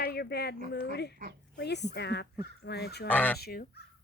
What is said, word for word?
Out of your bad mood. Will you stop? Want to chew on my shoe?